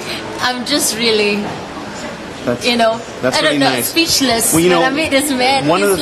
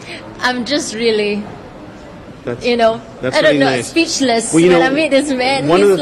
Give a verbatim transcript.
I'm just really, that's, you know, that's I don't really know, nice. speechless well, you know, when I meet this man. One of the